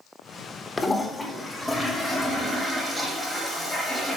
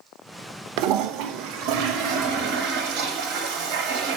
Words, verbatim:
(no speech)